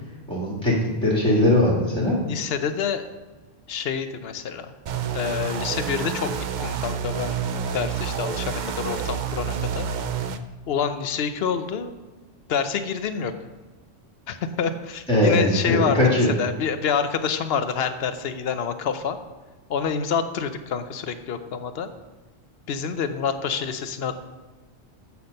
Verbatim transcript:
Onun teknikleri şeyleri var mesela. Lisede de şeydi mesela. E, lise birde çok gittim kanka ben. Derse işte alışana kadar, ortam kurana kadar. Ulan lise iki oldu. Derse girdim yok. Yine şey vardı lisede. Bir, bir arkadaşım vardı her derse giden ama kafa. Ona imza attırıyorduk kanka sürekli yoklamada. Bizim de Muratpaşa Lisesi'ne